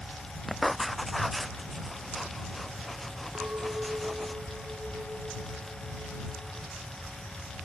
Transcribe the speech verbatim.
(no speech)